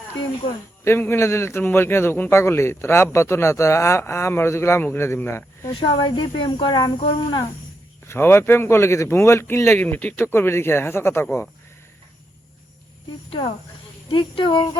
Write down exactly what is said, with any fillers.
প্রেম কিনা দিলে তোর মোবাইল কিনা দেবো কোন পাগলে তোর আব্বা তো না তোর আমার যেগুলো আমু কিনা দিব না সবাই দিয়ে প্রেম করে আমি করবো না সবাই প্রেম করলে কিছু মোবাইল কিনলে কিনবি টিকটক করবি দেখে হাসা কথা ক টিকটক টিকটক